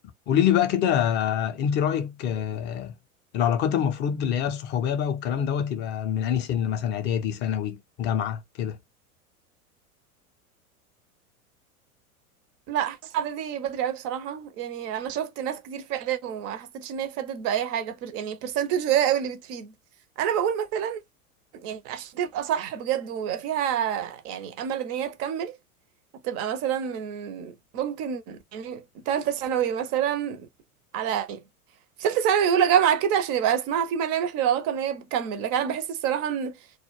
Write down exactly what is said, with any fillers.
قولي لي بقى كده، انت رأيك آه، العلاقات المفروض اللي هي الصحوبية بقى والكلام دوت يبقى من أي سن؟ مثلا اعدادي، ثانوي، جامعة كده؟ لا، حاسه اعدادي بدري قوي بصراحه. يعني انا شفت ناس كتير في اعدادي وما حسيتش ان هي فادت باي حاجه. بر... يعني برسنتج قليل قوي اللي بتفيد. انا بقول مثلا يعني عشان تبقى صح بجد ويبقى فيها يعني امل ان هي تكمل، هتبقى مثلا من ممكن يعني تالتة ثانوي مثلا، على يعني في تالتة ثانوي اولى جامعه كده، عشان يبقى اسمها في ملامح للعلاقه ان هي بتكمل. لكن انا بحس الصراحه ان